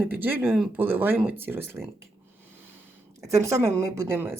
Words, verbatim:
Підживлюємо, поливаємо ці рослинки. Цим самим ми будемо